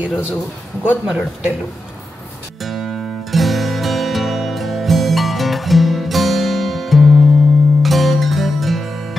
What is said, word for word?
ఈరోజు గోధుమ రొట్టెలు.